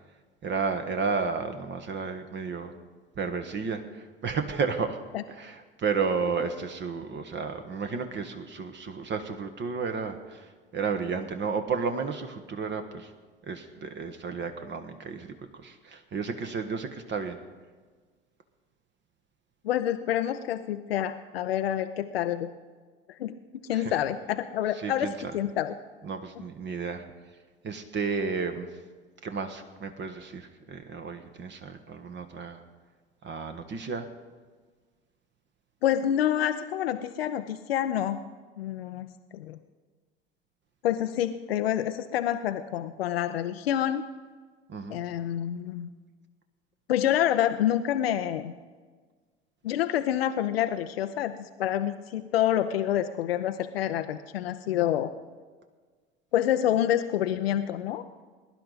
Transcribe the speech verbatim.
Era, era, nomás era medio perversilla, pero, pero, este, su, o sea, me imagino que su, su, su, o sea, su futuro era, era brillante, ¿no? O por lo menos su futuro era, pues, este, estabilidad económica y ese tipo de cosas. Yo sé que, se- yo sé que está bien. Pues esperemos que así sea. A ver, a ver qué tal. ¿Quién sabe? Ahora, Sí, ahora quién sí, sabe. quién sabe. No, pues ni, ni idea. Este, ¿qué más me puedes decir eh, hoy? ¿Tienes al- alguna otra ah, noticia? Pues no, así como noticia, noticia, no. No, este, pues así, te digo, esos temas eh, con, con la religión. Ujú. em, pues yo la verdad nunca me, yo no crecí en una familia religiosa, entonces para mí sí todo lo que he ido descubriendo acerca de la religión ha sido, pues eso, un descubrimiento, ¿no?